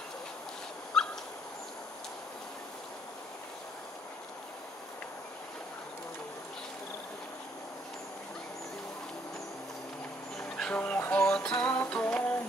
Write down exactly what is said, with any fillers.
生活的动